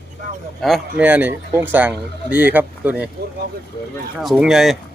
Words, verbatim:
อ่ะแม่นี่โครงสร้างดีครับตัวนี้สูงใหญ่